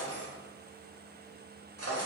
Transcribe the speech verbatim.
(no speech)